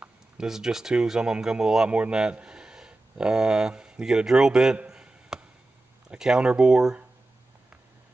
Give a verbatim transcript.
This is just two. Some of them come with a lot more than that. Uh, you get a drill bit, a counter bore,